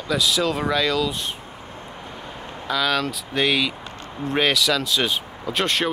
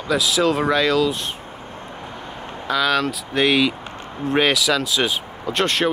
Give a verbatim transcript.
There's silver rails and the rear sensors. I'll just show